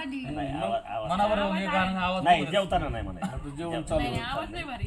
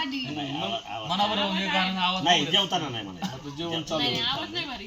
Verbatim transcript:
मनावर जेवताना नाही म्हणायचं जेवण चालू